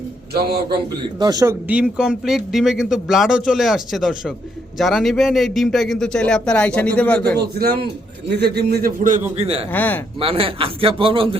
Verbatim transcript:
জমা কমপ্লিট দর্শক, ডিম কমপ্লিট, ডিমে কিন্তু ব্লাডও চলে আসছে দর্শক। যারা নেবেন এই ডিমটা কিন্তু চাইলে আপনারা আইসা নিতে পারবেন। বলছিলাম নিজে ডিম নিজে ফুটাইবো কিনা, হ্যাঁ মানে আজকে প্রমাণ